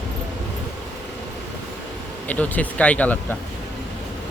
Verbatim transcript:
এটা হচ্ছে স্কাই কালারটা।